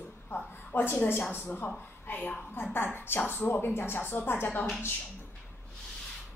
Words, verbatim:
啊，我记得小时候，哎呀，我看大小时候，我跟你讲，小时候大家都很穷的，